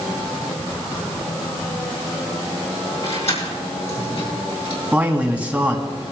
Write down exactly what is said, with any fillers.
Finally, we saw it.